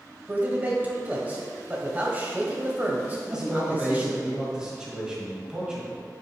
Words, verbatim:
where the debate took place, but without shaking the firmness of the opposition. You got the situation in Portugal.